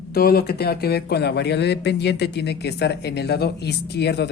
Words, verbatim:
todo lo que tenga que ver con la variable dependiente tiene que estar en el lado izquierdo